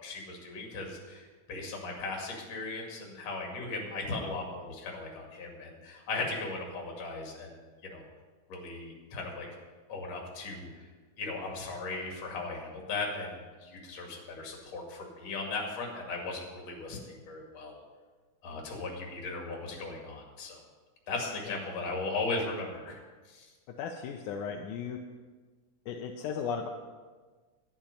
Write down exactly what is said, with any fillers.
she was doing 'cause based on my past experience and how I knew him, I thought a lot more was kinda, like, on him, and I had to go and apologize and, you know, really kind of, like, own up to, you know, "I'm sorry for how I handled that, and you deserve some better support from me on that front," and I wasn't really listening very well, uh, to what you needed or what was going on, so that's an example that I will always remember. But that's huge though, right? You it it says a lot abo